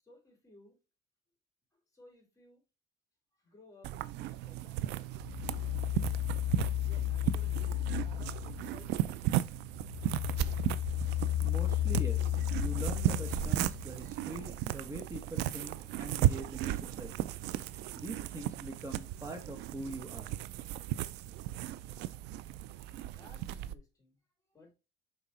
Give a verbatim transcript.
So if you so if you grow up mostly yes. You learn the customs, the history, the way people think and behave in society. These things become part of who you are. That's interesting. But